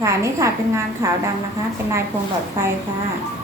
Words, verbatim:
ค่ะนี่ค่ะเป็นงานขาวดำนะคะเป็นลายพวงหลอดไฟค่ะ